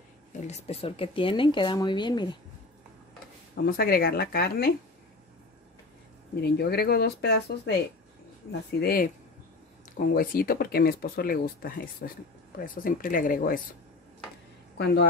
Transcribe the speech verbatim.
el espesor que tienen, queda muy bien, miren. Vamos a agregar la carne. Miren, yo agrego dos pedazos de, así de, con huesito, porque a mi esposo le gusta eso, por eso siempre le agrego eso. Cuando